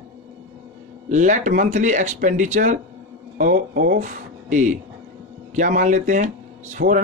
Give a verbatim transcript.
late monthly expenditure of ए क्या मान लेते हैं, फोर